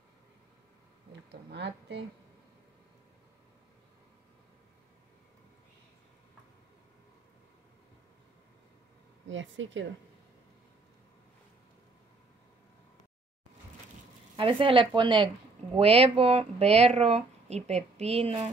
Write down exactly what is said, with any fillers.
el tomate, y así quedó. A veces se le pone huevo, berro y pepino.